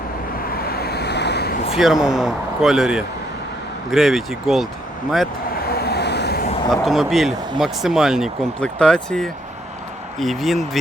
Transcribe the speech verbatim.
у фірмовому кольорі Gravity Gold Matte. Автомобіль в максимальній комплектації, і він